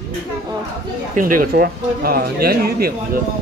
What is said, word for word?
订这个桌啊，鲶鱼饼子。